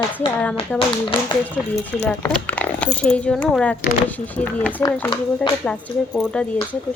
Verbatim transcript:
আছে আর আমাকে আবার ইউরিন টেস্টও দিয়েছিল একটা, তো সেই জন্য ওরা একটা যে শিশি দিয়েছে, মানে শিশি বলতে একটা প্লাস্টিকের কৌটা দিয়েছে। তো